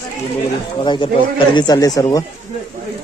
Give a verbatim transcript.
बघा इकडे खरेदी चालली सर्व.